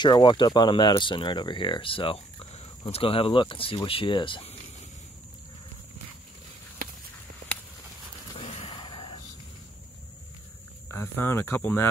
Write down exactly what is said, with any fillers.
Sure, I walked up on a Madison right over here, so let's go have a look and see what she is. I found a couple Madisons.